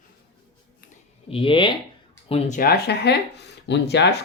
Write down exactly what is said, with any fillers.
ये उनचास है, उनचास